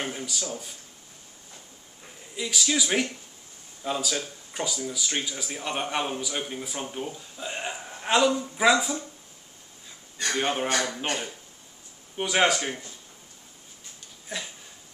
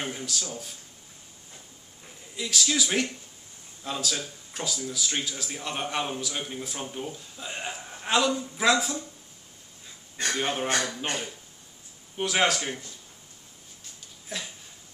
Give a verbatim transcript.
himself. "Excuse me," Alan said, crossing the street as the other Alan was opening the front door. Uh, "Alan Grantham?" The other Alan nodded. "Who's asking?"